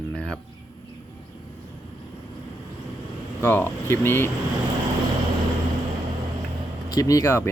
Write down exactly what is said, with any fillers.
นะครับก็คลิปนี้คลิปนี้ก็เป็น